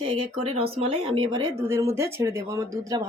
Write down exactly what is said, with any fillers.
এক এক করে রসমালাই আমি এবারে দুধের মধ্যে ছেড়ে দেবো। আমার দুধটা